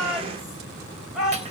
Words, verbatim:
(no speech)